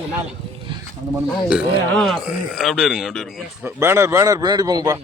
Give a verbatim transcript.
அப்படியே இருங்க அப்படியே இருங்க பேனர் பேனர் பின்னாடி போங்கப்பா.